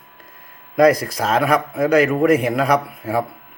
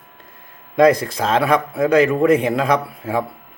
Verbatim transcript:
ได้ศึกษานะครับแล้วได้รู้ได้เห็นนะครับนะครับ